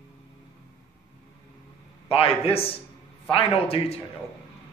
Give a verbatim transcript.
By this final detail,